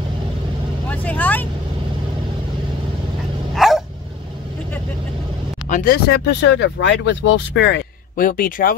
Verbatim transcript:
Want to say hi? On this episode of Ride with Wolf Spirit, we will be traveling